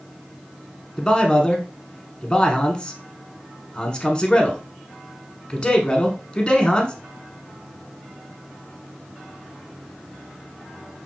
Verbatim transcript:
Goodbye, Mother. Goodbye, Hans. Hans comes to Gretel. Good day, Gretel. Good day, Hans.